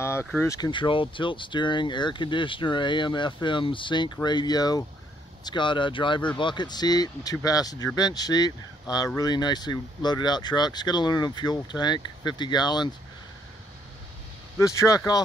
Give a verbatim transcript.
Uh, cruise control, tilt steering, air conditioner, A M F M, sync radio. It's got a driver bucket seat and two passenger bench seat. Uh, really nicely loaded out truck. It's got an aluminum fuel tank, fifty gallons. This truck off